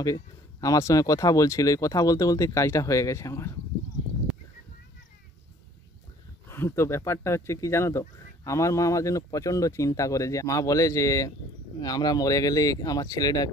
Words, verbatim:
আমার সঙ্গে কথা বলছিল, এই কথা বলতে বলতে কাজটা হয়ে গেছে আমার। তো ব্যাপারটা হচ্ছে কি জানো তো, আমার মা আমার জন্য প্রচণ্ড চিন্তা করে, যে মা বলে যে আমরা মরে গেলে আমার ছেলেটা